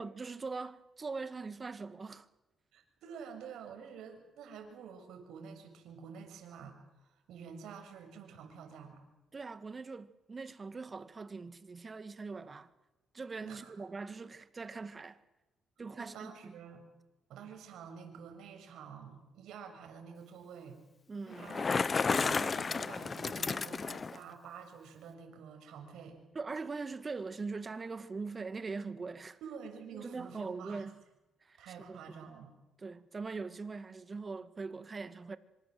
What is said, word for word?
就是坐到座位上，你算什么？对啊，对啊，我就觉得那还不如回国内去听，国内起码你原价是正常票价吧。对啊，国内就那场最好的票顶顶顶天了一千六百八，这边一千六百八就是在看台，就快上。我当时我当时抢那个那一场一二排的那个座位，嗯，加八九十的那个场费。就而且关键是最恶心的就是加那个服务费，那个也很贵，对，就那个真的服务费，哇，好贵。太是的，是的，夸张了。对，咱们有机会还是之后回国开演唱会。